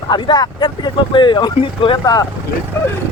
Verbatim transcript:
Arida, kan tiga klub nih, om ini kelihatan.